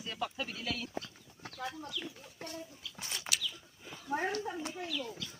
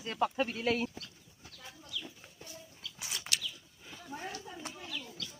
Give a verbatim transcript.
से पक्का भी ले